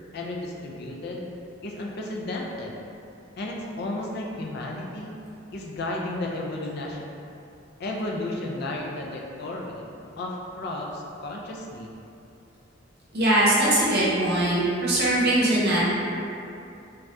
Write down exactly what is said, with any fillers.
and redistributed is unprecedented. And it's almost like humanity is guiding the evolution, evolutionary trajectory of crops consciously. Yes, that's a good point. Preserving genet